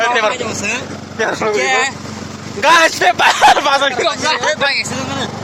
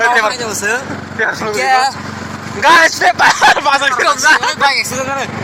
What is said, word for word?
Makanya masuk. Iya. Enggak, step. Pasang kira enggak. Enggak,